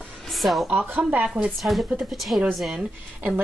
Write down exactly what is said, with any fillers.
So I'll come back when it's time to put the potatoes in and let